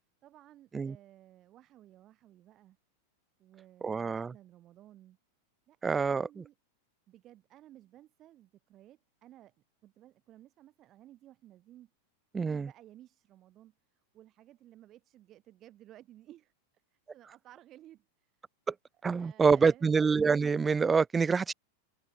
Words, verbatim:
طبعًا إمم. آآ وَحَوي يا وَحَوي بقى و وأهلًا رمضان، لأ آه. أغاني بجد أنا مش بانسى الذكريات، أنا كنت ب كنا بنسمع مثلًا الأغاني دي وإحنا نازلين في إمم. بقى ياميش رمضان والحاجات اللي ما بقتش تج تتجاب دلوقتي دي عشان الأسعار غِليت آه بقت آآ من ال يعني من آه أكنِّك رايحة تش